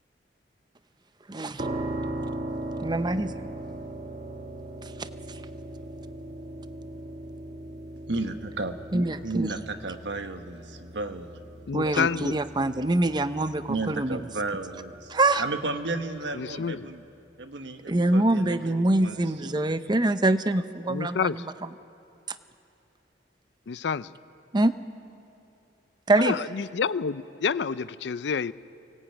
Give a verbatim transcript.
La Marisa. Mimi nataka. Mimi nataka violence. Wewe tulia kwanza. Mimi ya ng'ombe kwa kweli umenisikia. Amekwambia nini wewe? Hebu ni ya ng'ombe ni mwizi mzoefu. Yaani anasababisha nifungua mlango mpaka. Ni Sanzu. Eh? Karibu. Jana jana hujatuchezea hivi.